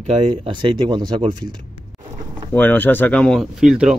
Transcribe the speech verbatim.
Cae aceite cuando saco el filtro. Bueno, ya sacamos filtro,